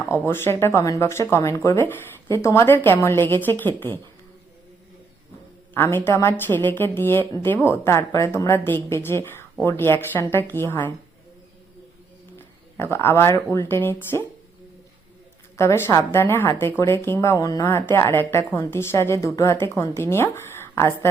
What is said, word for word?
অবশ্যই একটা কমেন্ট বক্সে কমেন্ট করবে যে তোমাদের কেমন লেগেছে খেতে। আমি তো আমার ছেলেকে দিয়ে দেব, তারপরে তোমরা দেখবে যে ওর রিয়াকশনটা কি হয়। দেখো আবার উল্টে নিচ্ছি, তবে সাবধানে হাতে করে কিংবা অন্য হাতে আর একটা খুন্তির সাহায্যে, দুটো হাতে খুন্তি নিয়ে আস্তে